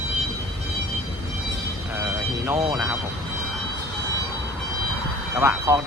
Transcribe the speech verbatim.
เอ่อฮีโน่นะครับผมกระบะคอก